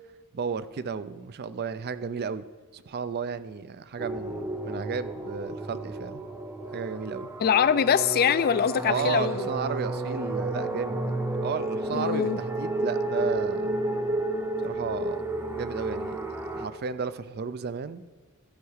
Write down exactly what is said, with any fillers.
باور كده وما شاء الله يعني حاجة جميلة قوي. سبحان الله يعني حاجة من من عجائب الخلق فعلا. حاجة جميلة قوي. العربي بس يعني ولا قصدك على الخيل اه عموما؟ الحصان العربي اصيل، لا جامد. اه الحصان العربي بالتحديد، لا ده بصراحة جامد قوي يعني. حرفيا ده في الحروب زمان